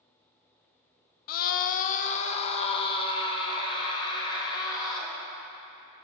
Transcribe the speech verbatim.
(no speech)